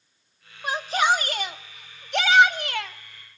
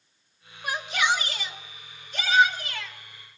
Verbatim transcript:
We'll kill you! Get out here!